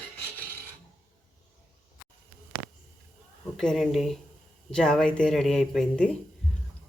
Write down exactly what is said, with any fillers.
ఓకేనండి, జావ అయితే రెడీ అయిపోయింది.